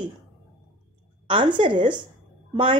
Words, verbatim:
Answer is my